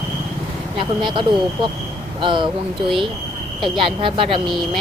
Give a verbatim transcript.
นะคุณแม่ก็ดูพวกเอ่อฮวงจุ้ยจากยานพระบารมีแม่